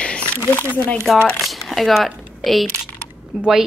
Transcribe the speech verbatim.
This is what I got. I got a white